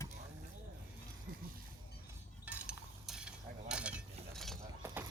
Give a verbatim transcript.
ใช่กับว่า